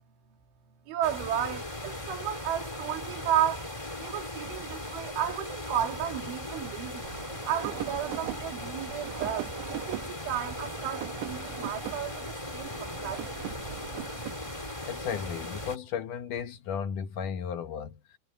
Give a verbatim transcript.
You are right. If someone else told me that they were cheating this way, I wouldn't call them weak and lazy. I would tell them they're doing their best. This is the time I start thinking myself with the same comparison. Exactly, because struggling days don't define your worth.